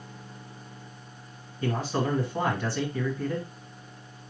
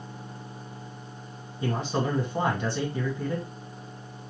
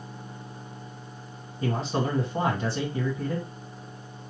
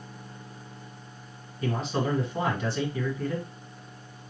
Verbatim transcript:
He wants to learn to fly, doesn't he? He repeated.